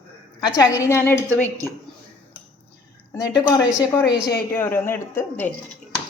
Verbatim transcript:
ആ ചകിരി ഞാൻ എടുത്ത് വയ്ക്കും. എന്നിട്ട് കുറേശ്ശെ കുറേശ്ശെ ആയിട്ട് ഓരോന്ന് എടുത്ത് ഇതേ